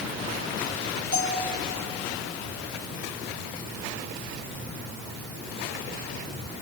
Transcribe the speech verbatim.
(no speech)